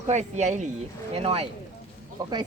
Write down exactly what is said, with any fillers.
เคยเสียหลีเมียน้อยบ่เคย